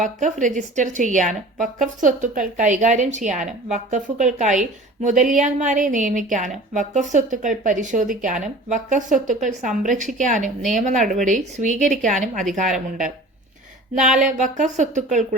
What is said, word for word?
വഖഫ് register ചെയ്യാനും വഖഫ് സ്വത്തുക്കൾ കൈകാര്യം ചെയ്യാനും വഖഫുകൾക്കായി മുതലിയാന്മാരെ നിയമിക്കാനും വഖഫ് സ്വത്തുക്കൾ പരിശോധിക്കാനും വഖഫ് സ്വത്തുക്കൾ സംരക്ഷിക്കാനും നിയമ നടപടി സ്വീകരിക്കാനും അധികാരമുണ്ട്. നാല് വഖഫ് സ്വത്തുക്കൾക്കുള്ള